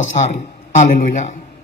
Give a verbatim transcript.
besar. Haleluya.